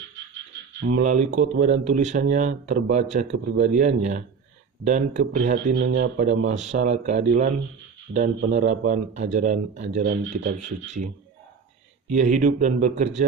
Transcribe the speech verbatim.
Melalui khotbah dan tulisannya terbaca kepribadiannya dan keprihatinannya pada masalah keadilan dan penerapan ajaran-ajaran kitab suci. Ia hidup dan bekerja